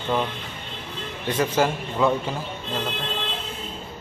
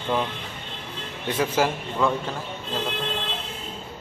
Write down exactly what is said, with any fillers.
तो reception blog करना